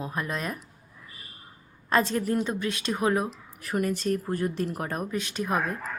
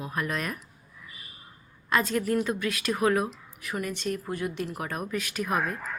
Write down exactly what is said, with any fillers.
মহালয়া। আজকের দিন তো বৃষ্টি হলো, শুনেছি পুজোর দিন কটাও বৃষ্টি হবে।